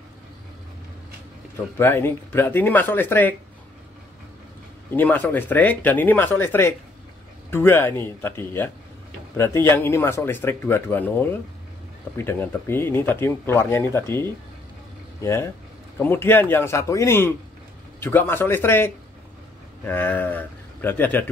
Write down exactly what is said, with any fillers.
Coba ini berarti ini masuk listrik. Ini masuk listrik dan ini masuk listrik. Dua ini tadi ya. Berarti yang ini masuk listrik dua dua nol. Tepi dengan tepi. Ini tadi keluarnya ini tadi. Ya. Kemudian yang satu ini juga masuk listrik. Nah, berarti ada dua.